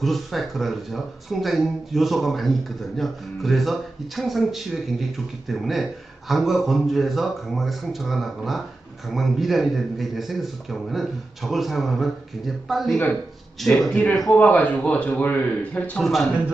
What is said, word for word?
그로스 팩터라 그러죠. 성장 요소가 많이 있거든요. 음. 그래서 이 창상 치유에 굉장히 좋기 때문에 암과 건조해서 각막에 상처가 나거나 각막 미란이라든가 이런 게 생겼을 경우에는 음. 저걸 사용하면 굉장히 빨리 그러니까 내피를 뽑아가지고 저걸 혈청만